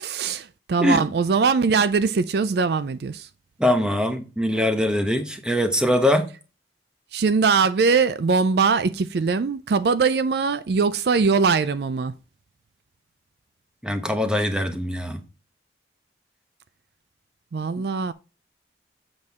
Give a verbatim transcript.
Tamam. O zaman milyarderi seçiyoruz. Devam ediyoruz. Tamam. Milyarder dedik. Evet, sırada. Şimdi abi bomba iki film. Kabadayı mı yoksa yol ayrımı mı? Ben kabadayı derdim ya. Valla